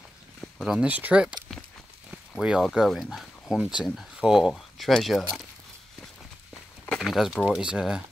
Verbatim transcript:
But on this trip, we are going hunting for treasure. My dad's brought his uh,